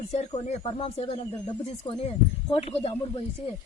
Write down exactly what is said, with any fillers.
చేరుకొని పరమాంశ ఏదో డబ్బు తీసుకొని కోట్ల కొద్ది అమ్ముడు పోయేసి